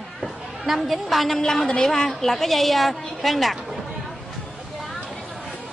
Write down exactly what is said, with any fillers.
năm chín ba năm lăm tình yêu ha, là cái dây uh, khoan đặt.